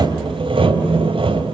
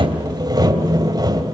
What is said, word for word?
(no speech)